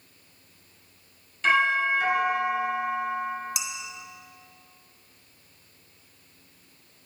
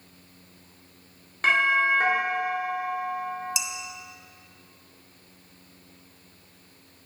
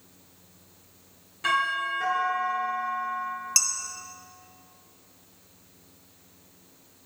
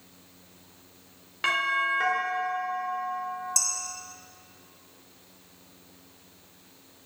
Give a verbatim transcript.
(no speech)